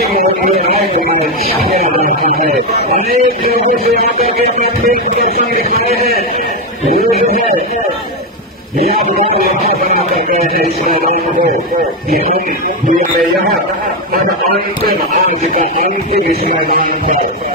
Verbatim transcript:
अनेक लोगों से आकर के अपना खेल प्रदर्शन दिखाए हैं, वो जो है यादगार लम्हा बना कर गए हैं इस मैदान को कि हम यहाँ अब अंतिम आज का अंतिम इस मैदान पर